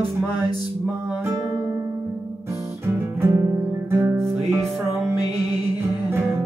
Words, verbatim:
of my smiles flee from me.